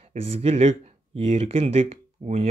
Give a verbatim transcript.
ізгілік, еркіндік, өнер